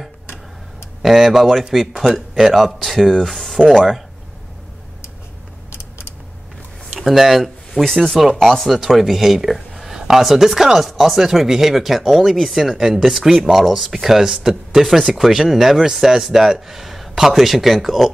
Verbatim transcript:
And but what if we put it up to four? And then we see this little oscillatory behavior. Uh, so this kind of oscillatory behavior can only be seen in discrete models because the difference equation never says that population can go